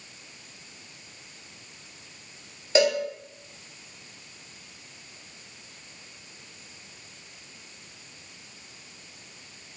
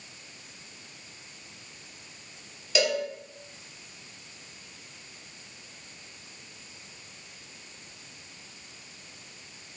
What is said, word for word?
(no speech)